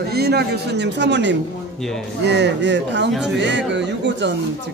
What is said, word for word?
이인하 교수님 사모님. 예. 예, 예. 다음 주에 그 유고전